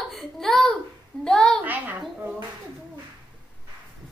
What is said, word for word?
No, no. I have proof.